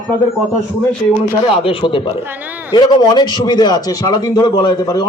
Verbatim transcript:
আপনাদের কথা শুনে সেই অনুসারে আদেশ হতে পারে। এরকম অনেক সুবিধা আছে, সারাদিন ধরে বলা যেতে পারে।